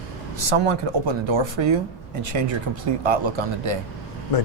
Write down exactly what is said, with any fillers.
Someone can open the door for you and change your complete outlook on the day.